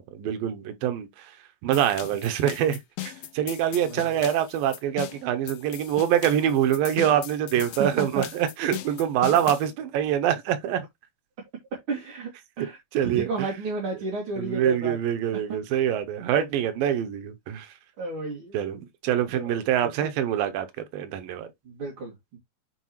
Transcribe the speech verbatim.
बिल्कुल, एकदम मज़ा आया बट इसमें। चलिए काफ़ी अच्छा लगा यार आपसे बात करके, आपकी कहानी सुन के, लेकिन वो मैं कभी नहीं भूलूँगा कि वो आपने जो देवता उनको माला वापस पहनाई है ना। किसी चलिए, को हर्ट नहीं होना चाहिए ना चोरी के बिल्कुल, दौरान। बिल्कुल, बिल्कुल, सही बात है, हर्ट नहीं करना है किसी को। अ, वही। चलो, चलो फिर मिलते हैं आपसे, फिर मुलाकात करते हैं, धन्यवाद। बिल्कुल।